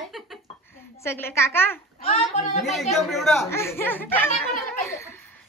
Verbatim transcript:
सगळे काका एकदम एवढा